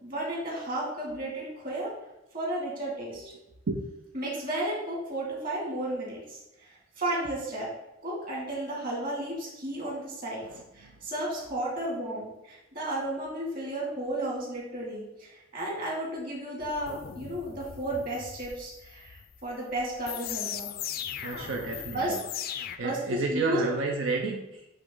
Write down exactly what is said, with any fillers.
one and a half cup grated khoya for a richer taste. Mix well and cook four to five more minutes. Final step. Cook until the halwa leaves ghee on the sides. Serves hot or warm. The aroma will fill your whole house literally. And I want to give you the, you know, the four best tips for the best gajar halwa. Sure, definitely. First, yes. first Is it your halwa is ready?